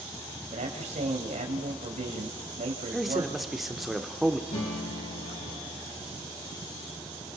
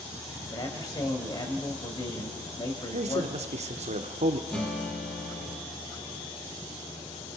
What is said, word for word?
But I have to say, the Edinburgh Pavilion made for Harry said it must be some sort of home